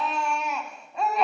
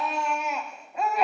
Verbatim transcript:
(no speech)